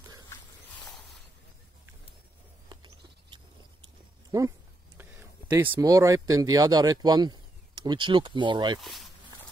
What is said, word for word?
Hmm. Tastes more ripe than the other red one, which looked more ripe.